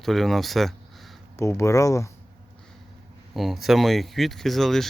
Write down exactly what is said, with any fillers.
Толі вона все повбирала. О, це мої квітки залишилися.